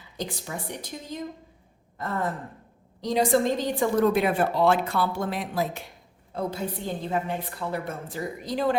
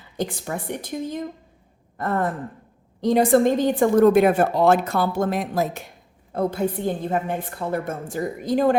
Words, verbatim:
express it to you. Um, you know, so maybe it's a little bit of an odd compliment, like, oh, Piscean, you have nice collarbones, or you know what